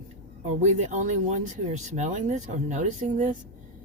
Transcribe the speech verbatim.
Are we the only ones who are smelling this or noticing this?